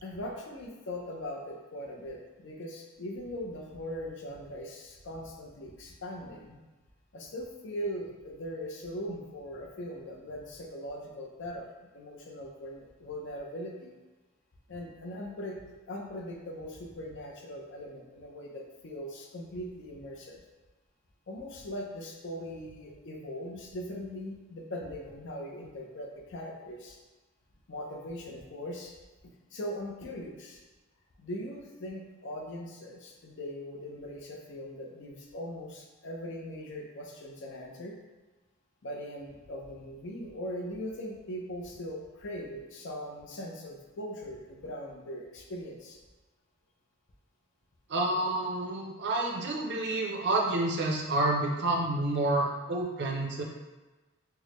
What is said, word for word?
I've actually thought about it quite a bit because even though the horror genre is constantly expanding, I still feel there is room for a film that blends psychological terror, emotional vul- vulnerability, and an unpre- unpredictable supernatural element in a way that feels completely immersive. Almost like the story evolves differently depending on how you interpret the characters. Motivation, of course. So I'm curious, do you think audiences today would embrace a film that leaves almost every major questions unanswered by the end of the movie? Or do you think people still crave some sense of closure to ground their experience? Um, I do believe audiences are becoming more open to